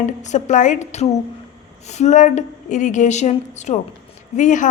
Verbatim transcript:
and supplied through flood irrigation stock. We have